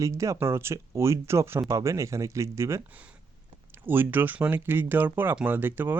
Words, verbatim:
Click দিয়ে আপনারা হচ্ছে উইথড্র অপশন পাবেন, এখানে ক্লিক দিবেন। উইথড্র অপশনে ক্লিক দেওয়ার পর আপনারা দেখতে পাবেন